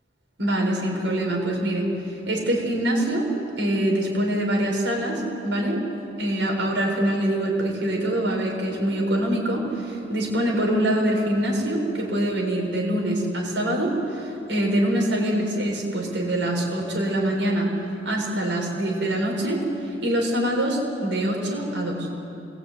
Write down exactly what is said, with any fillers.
Vale, sin problema. Pues mire, este gimnasio eh, dispone de varias salas, ¿vale? Eh, a- ahora al final le digo el precio de todo, va a ver que es muy económico. Dispone por un lado del gimnasio, que puede venir de lunes a sábado. Eh, de lunes a viernes es pues desde las ocho de la mañana hasta las diez de la noche y los sábados de ocho a dos.